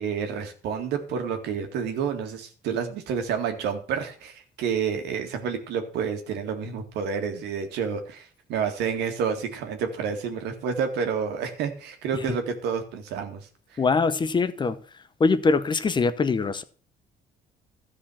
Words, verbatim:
eh, responde por lo que yo te digo. No sé si tú la has visto, que se llama Jumper, que esa película pues tiene los mismos poderes y de hecho me basé en eso básicamente para decir mi respuesta, pero creo que es lo que todos pensamos. Wow, sí es cierto. Oye, pero ¿crees que sería peligroso?